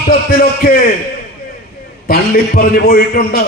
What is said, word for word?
ലക്ഷ്യത്തിലൊക്കെ തള്ളിപ്പറഞ്ഞു പോയിട്ടുണ്ട്.